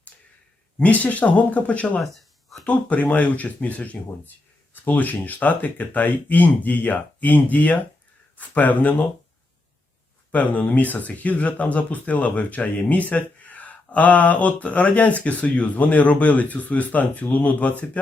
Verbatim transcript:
Місячна гонка почалась. Хто приймає участь в місячній гонці? Сполучені Штати, Китай, Індія. Індія впевнено, впевнено, місяцехід вже там запустила, вивчає місяць. А от Радянський Союз, вони робили цю свою станцію Луну двадцять п'ять.